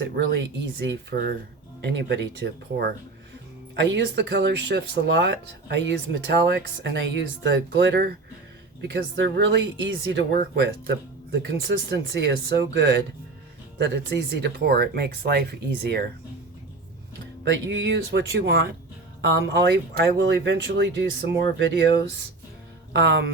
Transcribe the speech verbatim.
it really easy for anybody to pour. I use the color shifts a lot. I use metallics and I use the glitter because they're really easy to work with. The, the consistency is so good that it's easy to pour. It makes life easier. But you use what you want. Um, I'll, I will eventually do some more videos um,